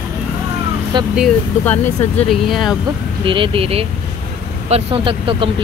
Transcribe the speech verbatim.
सब दुकानें सज रही हैं अब धीरे धीरे। परसों तक तो कंप्लीट